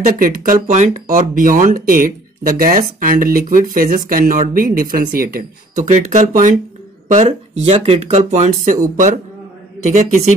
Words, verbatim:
At the critical point or beyond it, the gas and liquid phases cannot be differentiated. तो critical point पर या critical point से ऊपर, ठीक है, किसी